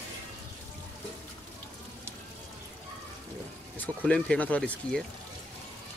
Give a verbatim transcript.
इसको खुले में फेंकना थोड़ा रिस्की है।